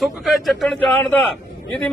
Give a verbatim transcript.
ਥੁੱਕ ਕੇ ਚੱਟਣ ਜਾਣ ਦਾ ਇਹਦੀ